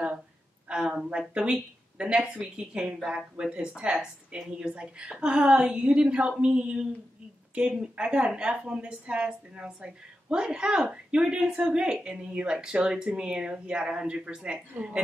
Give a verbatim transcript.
So, um, like the week, the next week he came back with his test, and he was like, "Ah, you didn't help me. You, you gave me. I got an F on this test." And I was like, "What? How? You were doing so great." And he like showed it to me, and he had a hundred percent.